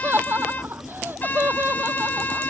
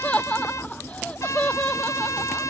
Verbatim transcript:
(no speech)